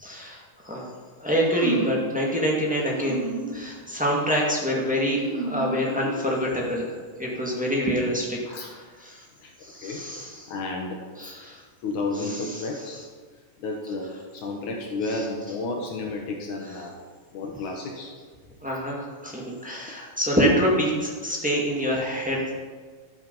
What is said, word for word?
Uh, I agree, but nineteen ninety-nine again, soundtracks were very uh, were unforgettable. It was very realistic. Okay. And two thousands effects, that uh, soundtracks were more cinematics and uh, more classics. Uh-huh. So retro beats stay in your head